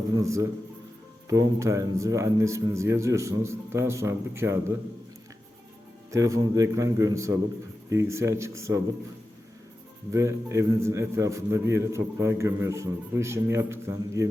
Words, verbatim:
adınızı, doğum tarihinizi ve anne isminizi yazıyorsunuz. Daha sonra bu kağıdı telefonunuzda ekran görüntüsü alıp, bilgisayar çıktısı alıp ve evinizin etrafında bir yere toprağa gömüyorsunuz. Bu işlemi yaptıktan